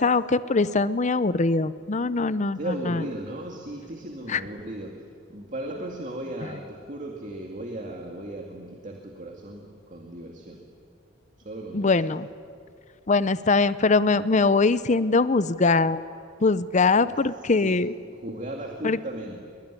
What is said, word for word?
Chao, ¿qué? Pero estás muy aburrido. No, no, no, Estoy no, no. aburrido, ¿no? Sí, estoy siendo muy aburrido. Para la próxima voy a, te juro que voy a, voy a conquistar tu corazón con diversión. Solo con diversión. Bueno, bueno, está bien, pero me, me voy siendo juzgada. Juzgada Sí, porque, juzgada por- justamente.